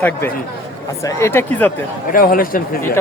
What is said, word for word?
থাকবে। আচ্ছা, এটা কি জাতের? এটা হলস্টাইন ফ্রিজিয়ান।